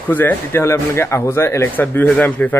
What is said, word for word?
খোজে তেতিয়াহ'লে আপোনালোকে আহুজা এলেক্সা দুই হাজাৰ এম্প্লিফায়াৰ